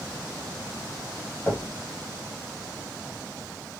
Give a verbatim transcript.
(no speech)